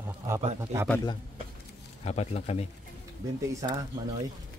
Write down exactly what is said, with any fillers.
Apat, apat lang. Apat lang kami. twenty-one, Manoy.